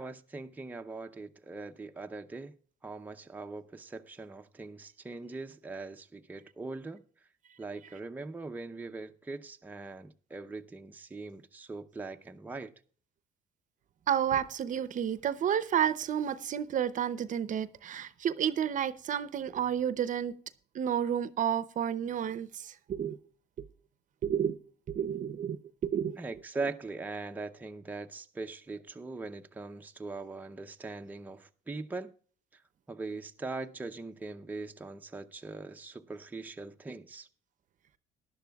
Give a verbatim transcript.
I was thinking about it uh, the other day, how much our perception of things changes as we get older. Like, remember when we were kids and everything seemed so black and white? Oh, absolutely. The world felt so much simpler than didn't it? You either liked something or you didn't. No room or for nuance. Exactly, and I think that's especially true when it comes to our understanding of people. We start judging them based on such uh, superficial things.